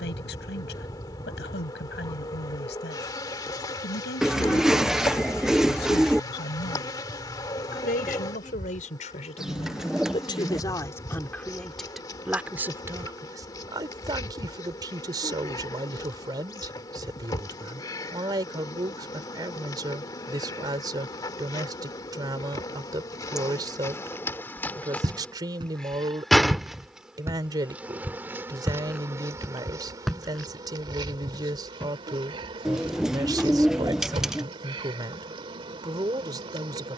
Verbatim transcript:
Vedic stranger, but the home companion always there. In the game of creation not erased and treasured, but to his eyes uncreated, blackness of darkness. I thank you for the pewter soldier, my little friend, said the old man. Like a books of adventure, this was a domestic drama of the purest sort. It was extremely moral and evangelical, designed in deep lights, sensitively religious or through nurses for some improvement. Broad as those of a